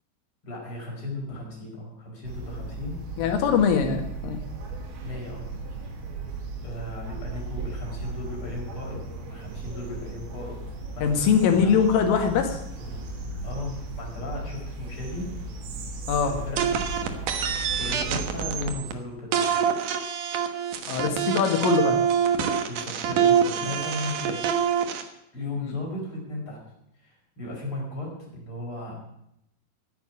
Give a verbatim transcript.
لا، هي خمسين ضد خمسين، اه خمسين ضد خمسين. يعني اعتبره مية يعني. مية اه. آه، يبقى ليكوا ال خمسين دول بيبقى ليهم قائد، ال خمسين دول بيبقى ليهم قائد. خمسين كاملين ليهم قائد واحد بس؟ اه، ما انت بقى شفت مشاهدين؟ اه اه بس في قائد كله بقى. ليهم ظابط واتنين تحت، بيبقى في مايكات اللي هو